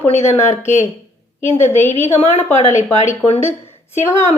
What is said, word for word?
புனிதனார்க்கே. இந்த தெய்வீகமான பாடலை பாடிக்கொண்டு சிவகாமி